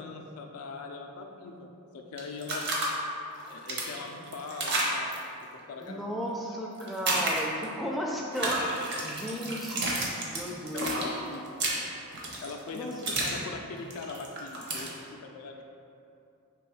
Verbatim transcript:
dança da área da vida. Só que aí ela, esse ela não fala. Nossa, cara, como assim? Gente, meu Deus. Ela foi ressuscitada por aquele cara lá que